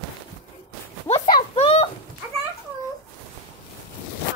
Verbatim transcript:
What's up, fool?